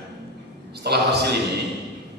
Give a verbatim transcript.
Setelah hasil ini,